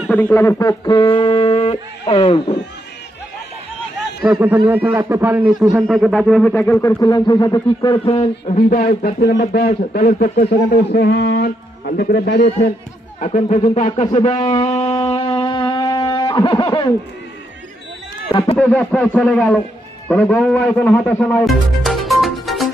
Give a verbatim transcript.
Sporting ক্লাবের পক্ষে নিয়ন্ত্রণ রাখতে পারেনি, পিছন থেকে বাজেভাবে ট্যাকেল করেছিলেন, সেই সাথে কিক করেছেন হৃদয় জার্সি নাম্বার দশ দলের পক্ষে, সেখান থেকে সোহান হালকা করে বাড়িয়েছেন, এখন পর্যন্ত আকাশে চলে গেল, কোনো গৌমায় কোনো হতাশা নয়।